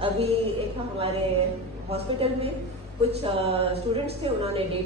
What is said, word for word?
अभी एक हमारे हॉस्पिटल में कुछ स्टूडेंट्स थे, उन्होंने